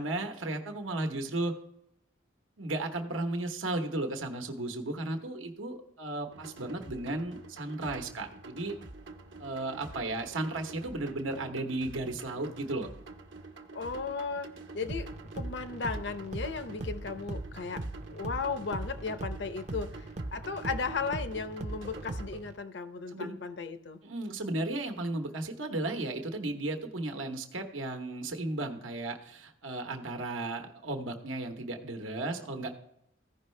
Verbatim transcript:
Karena ternyata aku malah justru nggak akan pernah menyesal gitu loh ke sana subuh-subuh karena tuh itu, eee, pas banget dengan sunrise, Kak. Jadi, eee, apa ya, sunrise-nya itu bener-bener ada di garis laut gitu loh. Oh, jadi pemandangannya yang bikin kamu kayak, wow banget ya pantai itu? Atau ada hal lain yang membekas di ingatan kamu tentang Seben pantai itu? mhm, sebenarnya yang paling membekas itu adalah ya itu tadi, dia tuh punya landscape yang seimbang kayak, eee, antara ombaknya yang tidak deras, oh enggak